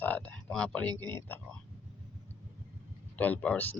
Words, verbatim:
Ito nga pala yung kinita ko. twelve hours